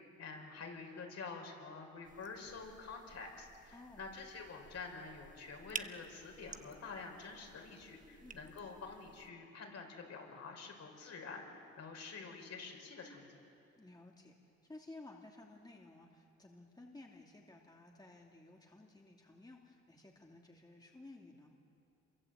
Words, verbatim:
嗯，还有一个叫什么 Reversal Context。哦。那这些网站呢，有权威的这个词典和大量真实的例句，嗯。能够帮你去判断这个表达是否自然，然后适用一些实际的场景。了解，这些网站上的内容啊，怎么分辨哪些表达在旅游场景里常用，哪些可能只是书面语呢？